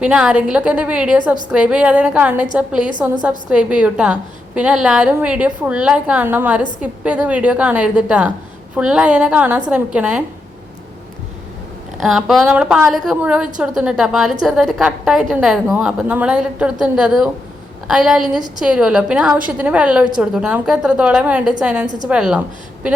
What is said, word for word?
പിന്നെ ആരെങ്കിലുമൊക്കെ എൻ്റെ വീഡിയോ സബ്സ്ക്രൈബ് ചെയ്യാതെ കാണുന്ന വെച്ചാൽ പ്ലീസ് ഒന്ന് സബ്സ്ക്രൈബ് ചെയ്യൂ കേട്ടോ. പിന്നെ എല്ലാവരും വീഡിയോ ഫുള്ളായി കാണണം, ആരും സ്കിപ്പ് ചെയ്ത് വീഡിയോ കാണരുത് കേട്ടോ. ഫുള്ളായി തന്നെ കാണാൻ ശ്രമിക്കണേ. അപ്പോൾ നമ്മൾ പാലൊക്കെ മുഴുവൻ വെച്ച് കൊടുത്തിട്ടുണ്ട് കേട്ടോ. പാല് ചെറുതായിട്ട് കട്ടായിട്ടുണ്ടായിരുന്നു, അപ്പം നമ്മൾ അതിലിട്ട് കൊടുത്തിട്ടുണ്ട്, അത് അതിൽ അലിഞ്ഞ് ചേരുമല്ലോ. പിന്നെ ആവശ്യത്തിന് വെള്ളം ഒഴിച്ച് കൊടുത്തു കേട്ടോ. നമുക്ക് എത്രത്തോളം വേണ്ട വെച്ചാൽ അതിനനുസരിച്ച് വെള്ളം. പിന്നെ